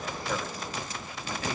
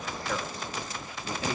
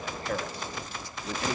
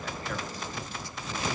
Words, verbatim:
Carrots.